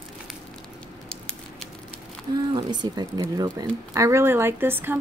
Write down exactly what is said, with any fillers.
Uh, let me see if I can get it open. I really like this company.